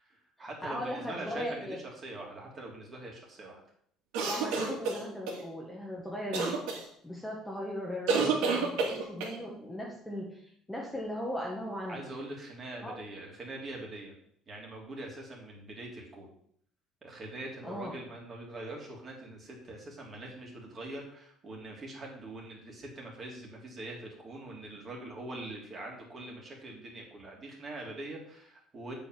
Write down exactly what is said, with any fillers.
حتى لو هاقول لك بالنسبة لها شايفة هتتغيّر إن دي إيه؟ شخصية واحدة، حتى لو بالنسبة لها هي شخصية واحدة. ما أنا شايفة زي ما أنت بتقول، هي هتتغيّر ليه؟ بسبب تغيُّر الرئيس في دماغه نفس ال نفس اللي هو قاله عنه. عايز أقول لِك خناقة آه. أبدية، الخناقة دي أبدية، يعني موجودة أساسًا من بداية الكون. خناقة إن آه. الراجل ما ما بيتغيّرش، وخناقة إن الست أساسًا ملاك مش بتتغيّر، وإن ما فيش حد وإن الست ما فياش ما فيش زيّها في الكون، وإن الراجل هو اللي في عنده كل مشاكل الدنيا كلّها، دي خناقة أبدية و